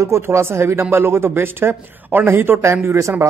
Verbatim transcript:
को थोड़ा सा हैवी डंबल लोगे तो बेस्ट है, और नहीं तो टाइम ड्यूरेशन